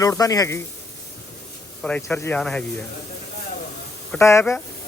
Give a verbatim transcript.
ਲੋੜ ਤਾਂ ਨਹੀਂ ਹੈਗੀ ਪ੍ਰੈਸ਼ਰ ਜੀ ਆਨ ਹੈਗੀ ਹੈ ਘਟਾਇਆ ਪਿਆ